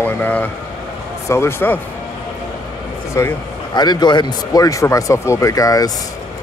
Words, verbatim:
and uh, sell their stuff. So yeah, I did go ahead and splurge for myself a little bit, guys.